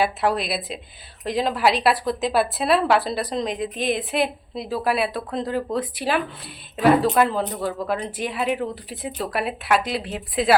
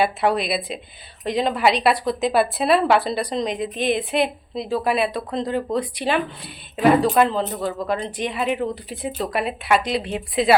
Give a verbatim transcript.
ব্যথা হয়ে গেছে, ওই জন্য ভারী কাজ করতে পারছে না। বাসন টাসন মেজে দিয়ে এসে দোকানে এতক্ষণ ধরে বসছিলাম, এবারে দোকান বন্ধ করব, কারণ যে হারে রোদ উঠেছে দোকানে থাকলে ভেপসে যাব।